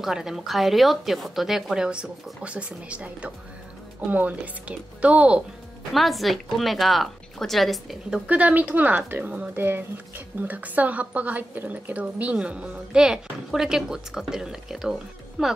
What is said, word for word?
からでも買えるよっていうことで、これをすごくおすすめしたいと思うんですけど、まずいっこめがこちらですね。ドクダミトナーというもので、結構たくさん葉っぱが入ってるんだけど、瓶のもので、これ結構使ってるんだけど、まあ